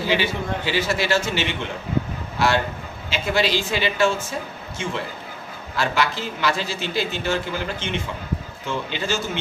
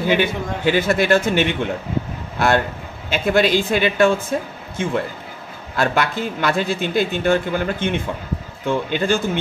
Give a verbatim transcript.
হেডের হেডের সাথে এটা হচ্ছে নেভিকুলার, আর একেবারে এই সাইডেরটা হচ্ছে কিউবয়েড, আর বাকি মাঝের যে তিনটা এই তিনটা কি বলে আমরা ইউনিফর্ম। তো এটা যেহেতু